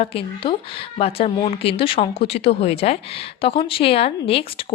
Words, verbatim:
কিন্তু বাচ্চার মন কিন্তু সংকুচিত হয়ে যায়, তখন সে আর নেক্সট